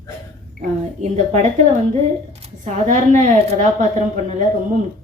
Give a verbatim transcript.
இந்த படத்தில் வந்து சாதாரண கதாபாத்திரம் பண்ணலை, ரொம்ப